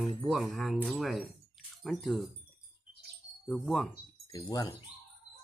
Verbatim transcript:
บ่วงหางยังไงมันถือถือบ่วงถือบ่วง